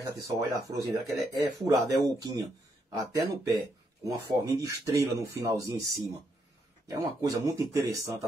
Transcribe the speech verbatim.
Só olha a florzinha dela, que ela é, é furada, é oquinha, até no pé, com uma forminha de estrela no finalzinho em cima. É uma coisa muito interessante.